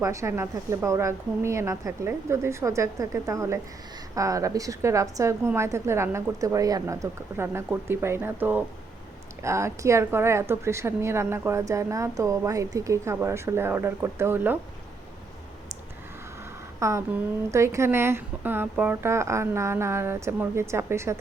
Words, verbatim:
বাসায় না থাকলে বা ওরা ঘুমিয়ে না থাকলে, যদি সজাগ থাকে তাহলে, আর বিশেষ করে রাফসা ঘুমায় থাকলে রান্না করতে পারি, আর নয়তো রান্না করতেই পারি না। তো কি আর করা, এত প্রেশার নিয়ে রান্না করা যায় না। তো বাহির থেকেই খাবার আসলে অর্ডার করতে হলো। তো এখানে পরোটা আর নান আর মুরগির চাপের সাথে